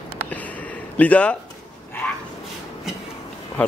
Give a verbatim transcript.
Lita.